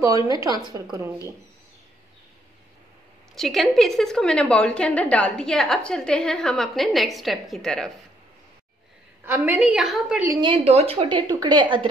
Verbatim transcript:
Bowl में transfer करूँगी। Chicken pieces को मैंने बाउल के अंदर डाल दिया। अब चलते हैं हम अपने नेक्स्ट स्टेप की तरफ। अब मैंने यहाँ पर लिए दो छोटे टुकड़े अदरक